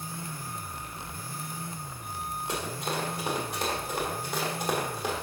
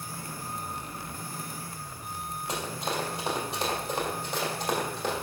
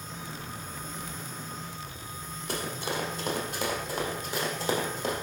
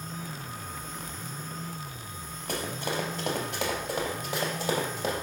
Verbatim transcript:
(no speech)